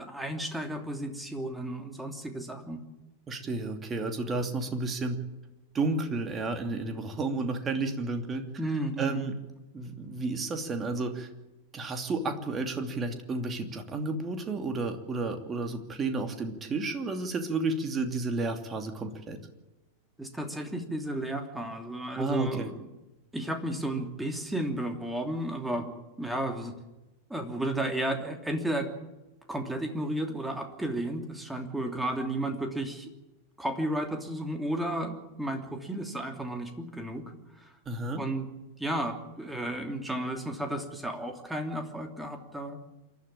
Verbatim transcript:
Einsteigerpositionen und sonstige Sachen. Verstehe, okay. Also, da ist noch so 'n bisschen dunkel eher in in dem Raum und noch kein Licht im Dunkeln. Ähm, Mhm. w wie ist das denn? Also, hast du aktuell schon vielleicht irgendwelche Jobangebote oder oder oder so Pläne auf dem Tisch oder ist es jetzt wirklich diese diese Lehrphase komplett? Ist tatsächlich diese Lehrphase. Ah, okay. Also, ich habe mich so 'n bisschen beworben, aber ja, s äh, wurde da eher e entweder komplett ignoriert oder abgelehnt. Es scheint wohl grade niemand wirklich Copywriter zu suchen oder mein Profil ist da einfach noch nicht gut genug. Aha. Und ja, äh, im Journalismus hat das bisher auch keinen Erfolg gehabt da